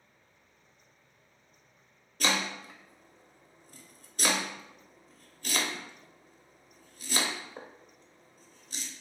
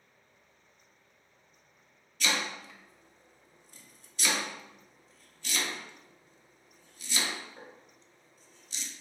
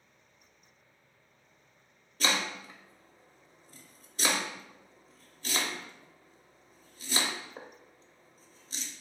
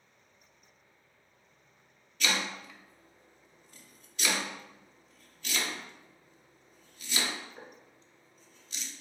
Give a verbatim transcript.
(no speech)